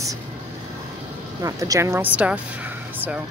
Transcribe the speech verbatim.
not the general stuff. So